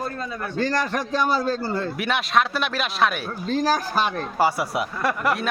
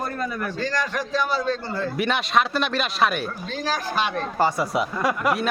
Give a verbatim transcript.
বিনা স্বার্থে আমার বেগুন হয়। বিনা স্বার্থে না বিনা সারে? বিনা সারে। আচ্ছা আচ্ছা।